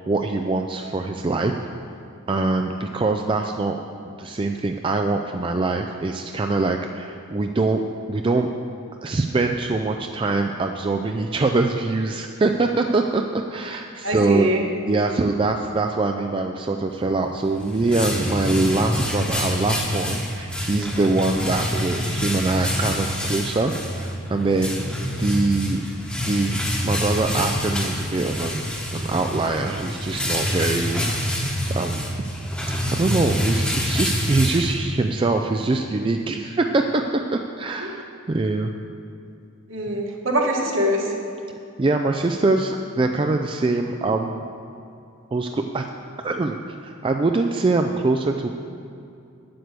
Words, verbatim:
what he wants for his life. And because that's not the same thing I want for my life, it's kind of like we don't we don't spend so much time absorbing each other's views. I So see. yeah, so that's that's what I mean by we sort of fell out. So me and my last brother, our last one, he's the one that was him and I are kind of closer. And then the the my brother Adam is a bit of an, an outlier. He's just not very um I don't know, he's, he's just he's just himself, he's just unique. Yeah. Mm. What about your sisters? Yeah, my sisters, they're kind of the same. Um, I was, clo- I, I wouldn't say I'm closer to